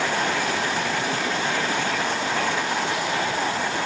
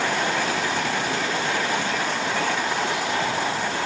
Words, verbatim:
(no speech)